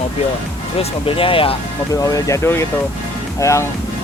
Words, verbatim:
mobil. Terus mobilnya ya mobil-mobil jadul gitu, yang